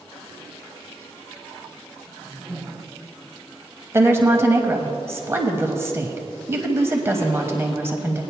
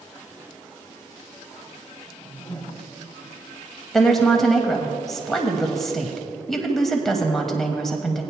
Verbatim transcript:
Then there's Montenegro. Splendid little state. You could lose a dozen Montenegros up and down.